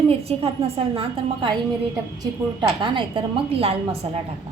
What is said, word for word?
मिरची खात नसाल ना तर मग काळी मिरीची पूड टाका, नाहीतर मग लाल मसाला टाका.